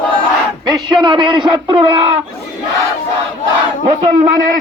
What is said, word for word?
বিশ্বনবীর শত্রুরা মুসলমানের